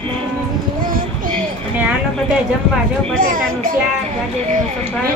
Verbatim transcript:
અને હાલો બધા જમવા જો બટેટાનું શાક ગાજરનો સંભારો